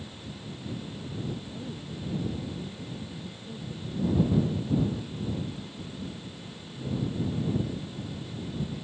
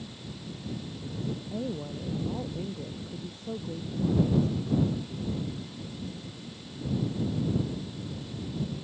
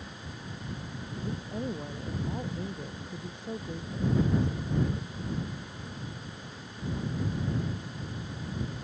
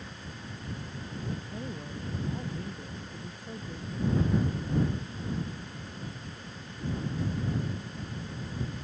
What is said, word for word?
Wish anyone in all England could be so great at math.